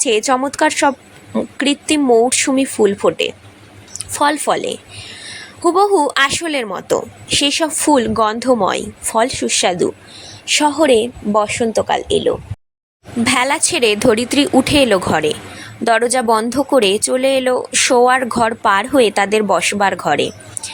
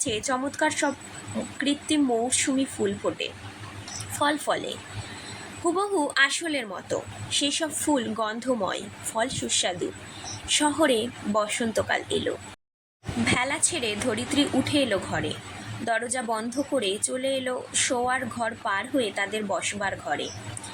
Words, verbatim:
গাছে চমৎকার সব কৃত্রিম মৌসুমি ফুল ফোটে, ফল ফলে হুবহু আসলের মতো। সেসব ফুল গন্ধময়, ফল সুস্বাদু। শহরে বসন্তকাল এলো, ভেলা ছেড়ে ধরিত্রী উঠে এলো ঘরে। দরজা বন্ধ করে চলে এলো শোয়ার ঘর পার হয়ে তাদের বসবার ঘরে।